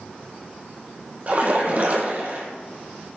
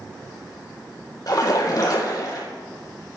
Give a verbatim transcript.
(no speech)